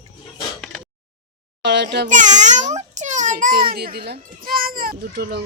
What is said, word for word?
কড়াইটা বসিয়ে দিলাম, তেল দিয়ে দিলাম, দুটো লঙ্কা